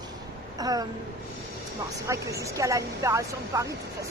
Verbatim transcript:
Euh, bon, c'est vrai que jusqu'à la libération de Paris, de toute façon,